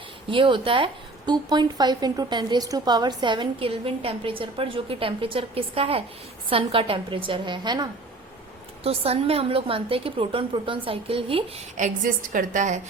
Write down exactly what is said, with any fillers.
ये होता है two point five into ten raise to power seven kelvin temperature पर, जो कि टेम्परेचर किसका है, सन का टेम्परेचर है, है ना। तो सन में हम लोग मानते हैं कि प्रोटॉन प्रोटॉन साइकिल ही एग्जिस्ट करता है।